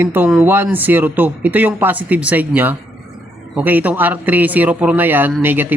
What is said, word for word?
itong one zero two. Ito yung positive side niya. Okay, itong R three zero four na yan, negative